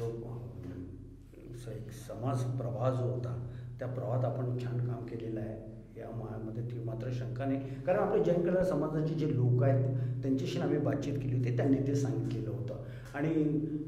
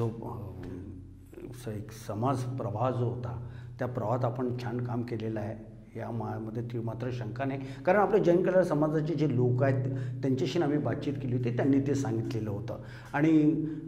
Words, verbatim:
जो एक समाज प्रवाह जो होता त्या प्रवाहात आपण छान काम केलेलं आहे या मध्ये ती मात्र शंका नाही. कारण आपले जैन कल्याण समाजाचे जे लोक आहेत त्यांच्याशी आम्ही बातचीत केली होती, त्यांनी ते सांगितलेलं होतं. आणि